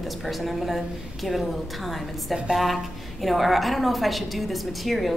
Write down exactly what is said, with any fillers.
this person, I'm going to give it a little time and step back, you know, or I don't know if I should do this material.